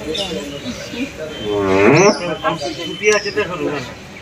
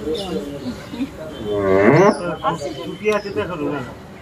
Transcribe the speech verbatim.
Así